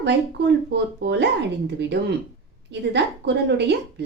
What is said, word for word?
வைக்கோல் போர் போல அழிந்துவிடும். இதுதான் குறளுடைய